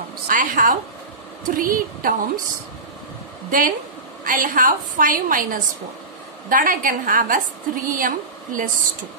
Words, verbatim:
I have three terms. Then I'll have five minus four. That I can have as three m plus two.